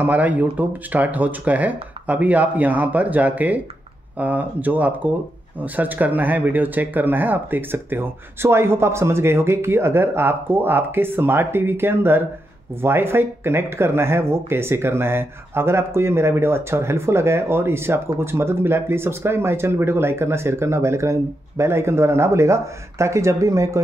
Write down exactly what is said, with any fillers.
हमारा YouTube start हो चुका है। अभी आप यहाँ पर जाके जो आपको सर्च करना है, वीडियो चेक करना है, आप देख सकते हो। सो आई होप आप समझ गए होंगे कि अगर आपको आपके स्मार्ट टीवी के अंदर वाईफाई कनेक्ट करना है वो कैसे करना है। अगर आपको ये मेरा वीडियो अच्छा और हेल्पफुल लगा है और इससे आपको कुछ मदद मिला है, please subscribe my channel, video को लाइक करना, शेयर करना, बेल बेल आइकन द्वारा ना भूलेगा, ताकि जब भी मैं कोई